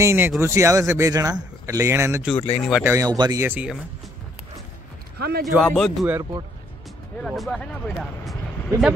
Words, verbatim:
એને એક ઋષિ આવે છે બે જણા એટલે એને નથી જોયું એટલે એની વાટે અહીંયા ઊભા રહીએ છીએ અમે. જો આ બધું એરપોર્ટ